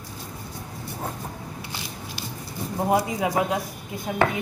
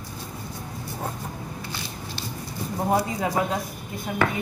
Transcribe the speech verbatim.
बहुत ही ज़बरदस्त किस्म की